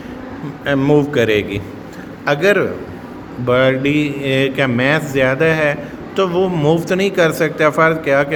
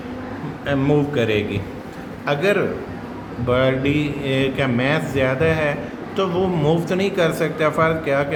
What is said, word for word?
Move करेगी। अगर body का मास ज़्यादा है तो वो मूव तो नहीं कर सकता। फ़र्ज़ क्या कि